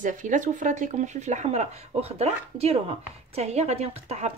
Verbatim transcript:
بزاف. الا توفرت لكم الفلفله حمراء وخضراء ديروها حتى هي. غادي نقطعها